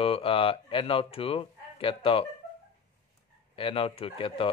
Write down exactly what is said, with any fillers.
uh, N O two cathode N O two cathode